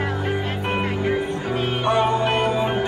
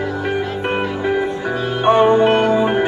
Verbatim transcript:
Oh.